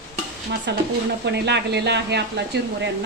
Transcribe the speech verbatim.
मसाला पूर्णपणे लागलेला आहे आपला चिरमुऱ्यांना.